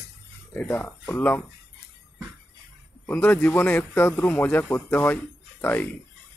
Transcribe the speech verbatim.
এটা বললাম। বন্ধুরা, জীবনে একটু আধটু মজা করতে হয়, তাই